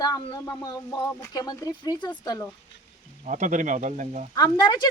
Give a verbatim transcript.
आमनं मुख्यमंत्री फ्रीच आसतलो. आतां तरी मेवतालो तांकां आमदाराची